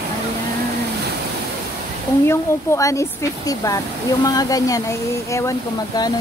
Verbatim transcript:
Ayan. Kung yung upuan is fifty baht, yung mga ganyan ay ewan ko magkano